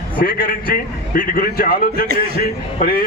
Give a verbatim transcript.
సేకరించి వీటి గురించి ఆలోచన చేసి మరి